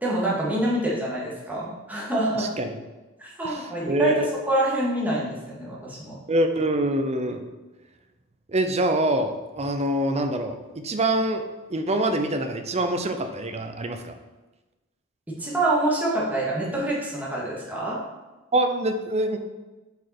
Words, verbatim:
でもなんかみんな見てるじゃないですか。確かに。ま、意外とええ。そこら辺見ないんですよね、私も。うんうんうんうん。え、じゃあ、あの、なんだろう、一番今まで見た中で一番面白かった映画ありますか？一番面白かった映画、ネットフリックスの中でですか？あ、ねうん。